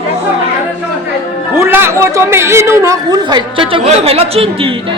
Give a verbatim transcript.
คุณละ我做没一弄呢，คุณไข่จะจะคุณไข่ละ真的。